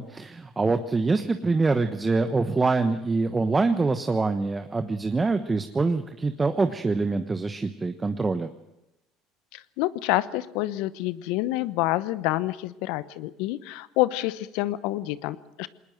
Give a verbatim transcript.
А вот есть ли примеры, где офлайн и онлайн голосование объединяют и используют какие-то общие элементы защиты и контроля? Ну, часто используют единые базы данных избирателей и общие системы аудита,